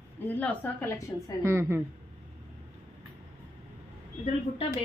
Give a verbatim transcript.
ಇದೆಲ್ಲ ಹೊಸ ಕಲೆಕ್ಷನ್ಸ್ ಇದೆ. ಇದ್ರಲ್ಲಿ ಪುಟ್ಟ